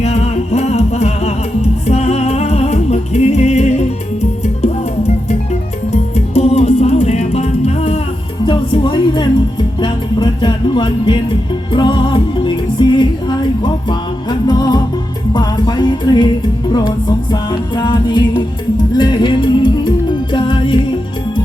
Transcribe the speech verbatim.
งานผ้าป่าสามัคคีโอ้สาวแหล่บางนาเจ้าสวยเล่นดังประจันวันเพ็ญร้องหนึ่งสีไอขอฝากข้างนอกฝากไปตรีโปรดสงสารปราณีและเห็นใจ